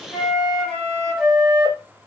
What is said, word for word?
(no speech)